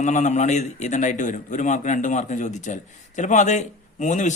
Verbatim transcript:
നമ്മളാണ് ഇതുണ്ടായിട്ട് വരും. ഒരു മാർക്കും രണ്ട് മാർക്കും ചോദിച്ചാൽ ചിലപ്പോൾ അത് മൂന്ന്